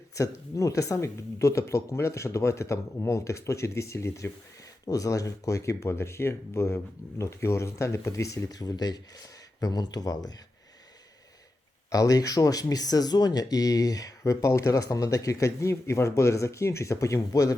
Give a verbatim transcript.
Це ну, те саме, як до теплоакумулятора, що додати там умовно тих сто чи двісті літрів. Ну, залежно від кого який бойлер є, ну, такі горизонтальні по двісті літрів людей ми монтували. Але якщо ваш міжсезоння і ви палите раз там на декілька днів і ваш бойлер закінчується, а потім бойлер